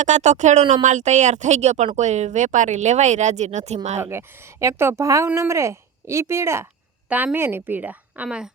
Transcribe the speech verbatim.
ટકા તો ખેડૂનો માલ તૈયાર થઈ ગયો પણ કોઈ વેપારી લેવાય રાજી નથી માલ. એક તો ભાવ નમરે ઈ પીડા તામેની પીડા આમાં